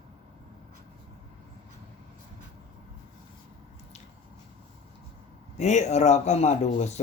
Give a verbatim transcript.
ทีนี้เราก็มาดู